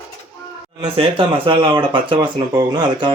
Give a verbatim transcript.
நம்ம சேர்த்த மசாலாவோட பச்சை வாசனை போகணும், அதுக்காக